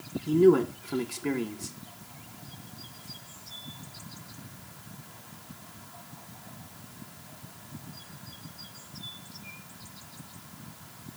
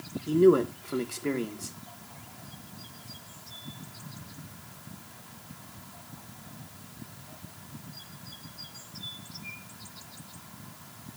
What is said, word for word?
He knew it from experience.